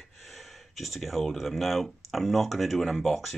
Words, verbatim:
just to get hold of them. Now, I'm not going to do an unboxing